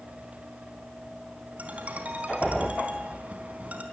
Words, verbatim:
(no speech)